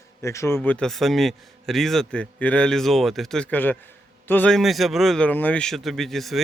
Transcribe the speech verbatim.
якщо ви будете самі різати і реалізовувати. Хтось каже, то займися бройлером, навіщо тобі ті свині?